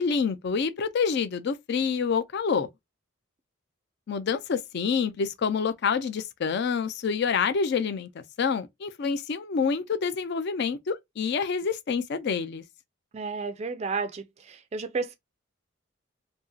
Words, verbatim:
limpo e protegido do frio ou calor. Mudanças simples, como local de descanso e horários de alimentação, influenciam muito o desenvolvimento e a resistência deles. É verdade. Eu já percebi